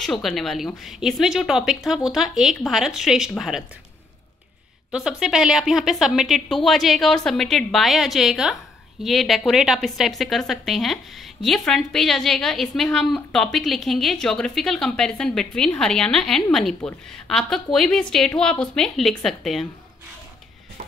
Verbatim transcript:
Show करने वाली हूँ। इसमें जो टॉपिक था वो था एक भारत श्रेष्ठ भारत। तो सबसे पहले आप यहाँ पे सबमिटेड टू आ जाएगा और सबमिटेड बाय आ जाएगा। ये डेकोरेट आप इस टाइप से कर सकते हैं। ये फ्रंट पेज आ जाएगा। इसमें हम टॉपिक लिखेंगे geographical comparison between Haryana and Manipur. आपका कोई भी स्टेट हो आप उसमें लिख सकते हैं।